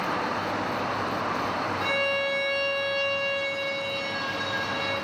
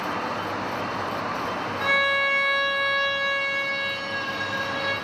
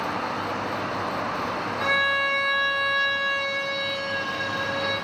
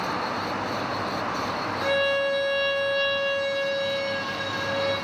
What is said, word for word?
(no speech)